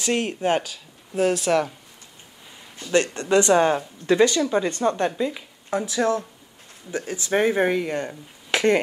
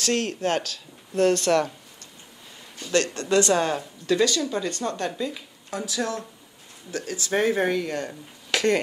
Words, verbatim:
See that there's a there's a division, but it's not that big until it's very very uh, clear